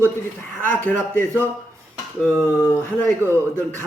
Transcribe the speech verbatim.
것들이 다 결합돼서 어, 하나의 그 어떤